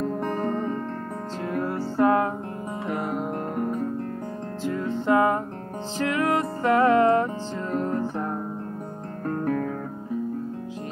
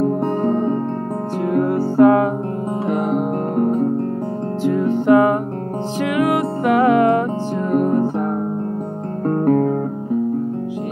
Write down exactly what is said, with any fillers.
Two thoughts, two thoughts, two thoughts, two thoughts.